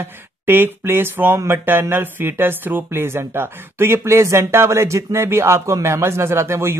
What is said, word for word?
Take place from maternal foetus through placenta. तो ये placenta वाले जितने भी आपको मैमल्स नजर आते हैं वो